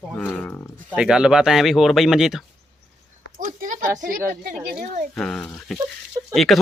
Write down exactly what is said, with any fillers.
ਹਾਂ ਤੇ ਗੱਲਬਾਤ ਐ ਵੀ ਹੋਰ ਬਈ ਮਨਜੀਤ ਉੱਥੇ ਪੱਥਰ ਪੱਥਰ ਗਿਰੇ ਹੋਏ ਹਾਂ ਇੱਕ